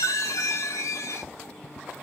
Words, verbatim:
(no speech)